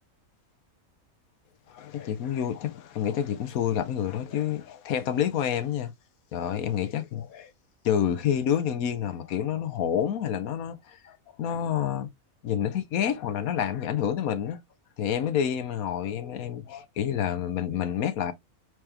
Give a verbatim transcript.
Chắc chị cũng vui, chắc em nghĩ chắc chị cũng xui gặp cái người đó chứ. Theo tâm lý của em á nha, trời ơi, em nghĩ chắc trừ khi đứa nhân viên nào mà kiểu nó nó hỗn, hay là nó nó nó nhìn nó thấy ghét, hoặc là nó làm gì ảnh hưởng tới mình á, thì em mới đi em ngồi em em kiểu như là mình mình mét lại.